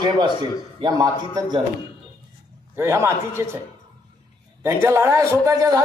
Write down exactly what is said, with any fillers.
साहेब असतील या मातीतच जन्म, ह्या मातीचेच आहे. त्यांच्या लढाया स्वतःच्या